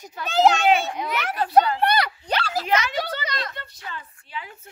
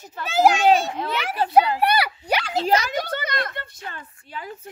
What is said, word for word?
Ty, ja, ja, ja, ja, ja, ja, ja, ja, ja, ja, ja, ja, ja, ja, ja, ja, ja, ja, ja, ja, ja, ja, ja, ja,